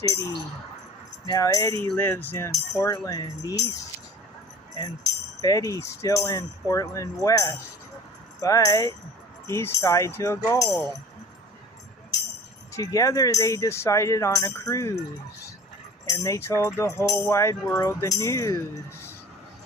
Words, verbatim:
City. Now Eddie lives in Portland East and Betty's still in Portland West, but he's tied to a goal. Together they decided on a cruise, and they told the whole wide world the news.